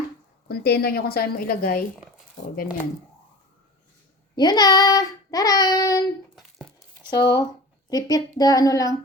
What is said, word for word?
container nyo kung saan mo ilagay. So, ganyan. Yun na! Taran! So, repeat the ano lang.